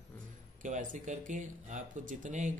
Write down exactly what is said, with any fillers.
KYC करके आपको जितने